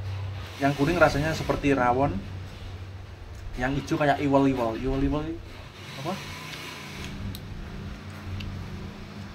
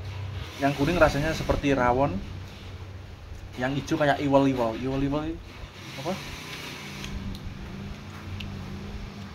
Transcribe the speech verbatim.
Yang kuning rasanya seperti rawon, yang hijau kayak iwal-iwal. Iwal-iwal apa?